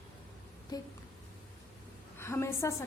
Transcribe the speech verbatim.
ठीक, हमेशा